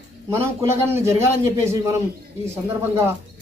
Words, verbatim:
మనం కులగణన జరగాలని చెప్పేసి మనం ఈ సందర్భంగా